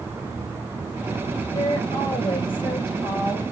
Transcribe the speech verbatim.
You're always so tall.